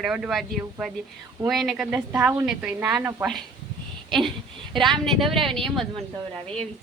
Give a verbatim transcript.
અડવા દે ઉભા દે. હું એને કદાચ ધાવું ને તો એ ના ન પાડે. એને રામને ધવરાવે ને એમ જ મને ધવરાવે એવી